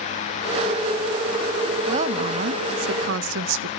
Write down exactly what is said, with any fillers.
"Well, mamma," said Constance with